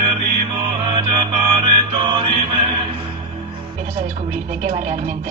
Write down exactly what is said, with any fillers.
Empiezas a descubrir de qué va realmente